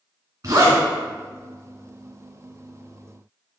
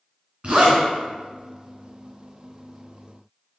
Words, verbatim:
(no speech)